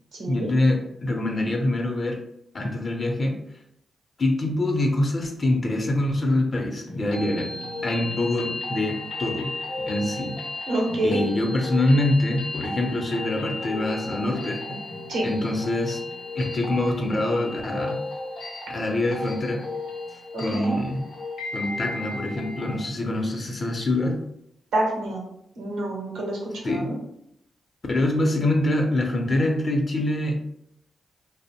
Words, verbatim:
Yo Sí. te recomendaría primero ver, antes del viaje, qué tipo de cosas te interesa conocer del país, ya de que hay un poco de todo en sí. Ok. Eh, yo personalmente, por ejemplo, soy de la parte más al norte, Sí. entonces estoy como acostumbrado a, a la vida de frontera Ok. con, con Tacna, por ejemplo. No sé si conoces esa ciudad. Tacnia. No, nunca lo he escuchado. Sí, pero es básicamente la, la frontera entre Chile